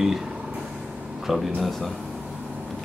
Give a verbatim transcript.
cloudiness. Huh?